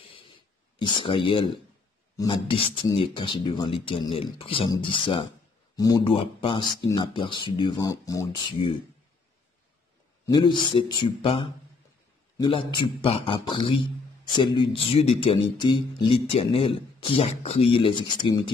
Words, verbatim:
Israël ma destinée cachée devant l'Éternel. Pourquoi ça me dit ça? Mon doigt passe inaperçu devant mon Dieu. Ne le sais-tu pas? Ne l'as-tu pas appris? C'est le Dieu d'éternité, l'Éternel, qui a créé les extrémités